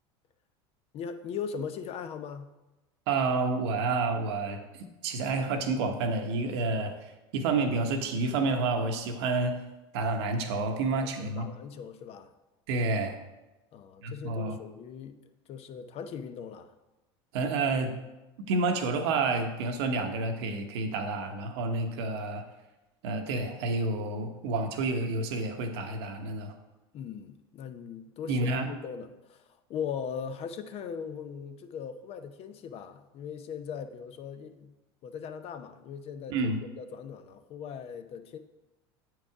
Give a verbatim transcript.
你你有什么兴趣爱好吗？啊，我啊，我其实爱好挺广泛的。一个呃，一方面，比方说体育方面的话，我喜欢打打篮球、乒乓球。啊，打篮球是吧？对，啊，这些都属哦，于就是团体运动了。呃呃，乒乓球的话，比方说两个人可以可以打打，然后那个呃，对，还有网球有有时候也会打一打那种。嗯，那你都喜欢运你呢？动的。我还是看嗯这个户外的天气吧，因为现在比如说一我在加拿大嘛，因为现在天气也比较嗯。转暖了，户外的天